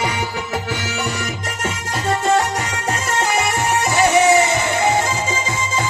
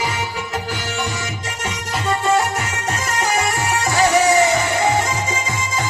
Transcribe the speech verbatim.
(no speech)